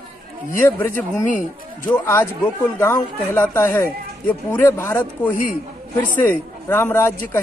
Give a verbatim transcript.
ये ब्रज भूमि जो आज गोकुल गांव कहलाता है, ये पूरे भारत को ही फिर से राम राज्य